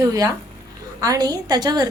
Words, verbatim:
देऊया आणि त्याच्यावर